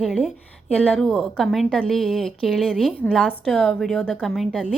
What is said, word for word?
ಹೇಳಿ ಎಲ್ಲರೂ ಕಮೆಂಟಲ್ಲಿ ಕೇಳಿರಿ. ಲಾಸ್ಟ್ ವಿಡಿಯೋದ ಕಮೆಂಟಲ್ಲಿ